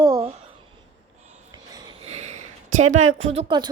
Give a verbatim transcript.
제발 구독과